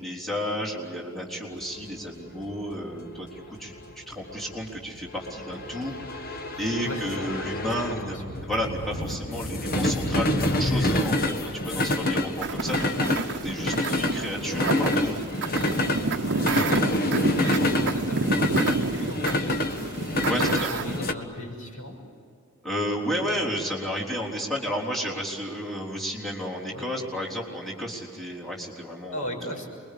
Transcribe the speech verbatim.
paysages, il y a la nature aussi, les animaux, heu, toi du coup tu tu te rends plus compte que tu fais partie d'un tout et que l'humain ne voilà, n'est pas forcément l'élément central de quelque chose, en fait, tu vois? Dans un environnement comme ça, tu es juste une créature parmi d'autres. Ouais, c'est ça. Dans un pays différent? Heu, ouais, ouais, heu, ça m'est arrivé en Espagne. Alors moi, j'ai reste heu, aussi même en Écosse, par exemple. En Écosse, c'était vrai que c'était vraiment, Ah, en heu Écosse?